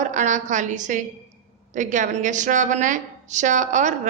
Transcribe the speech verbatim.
और अणा खाली से। तो ग्यावन गया श्र बना है श और र।